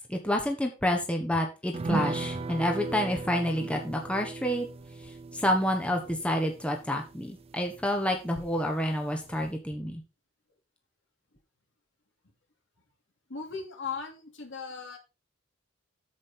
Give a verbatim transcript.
It wasn't impressive, but it clashed, and every time I finally got the car straight, someone else decided to attack me. I felt like the whole arena was targeting me. Moving on to the